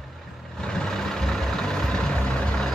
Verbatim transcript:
(no speech)